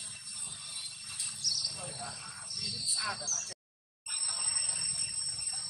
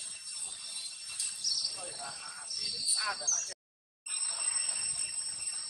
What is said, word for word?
Rồi, à, à, đi đến xa rồi lại